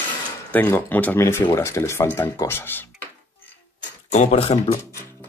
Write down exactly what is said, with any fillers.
Tengo muchas minifiguras que les faltan cosas. Como por ejemplo,